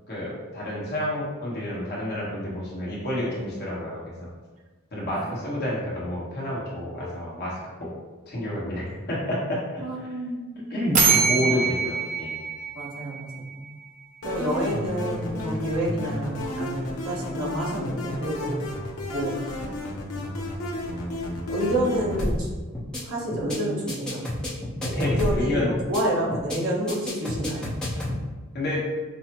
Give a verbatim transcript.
그 다른 서양 분들이나 뭐 다른 나라 분들 보시면 입 벌리고 주무시더라고요. 그래서 저는 마스크 쓰고 다니니까 너무 편하고 와서 마스크 꼭 챙겨갑니다. 아. 그리고 보호도 되고요. 예. 맞아요, 맞아요. 또 여행을 보통 계획이나 아니면 생각을 하셨는데 그래도 뭐 의견은 하시죠. 의견은 주세요. 네, 의견이 의견. 좋아요 하면 의견 혹시 주시나요? 근데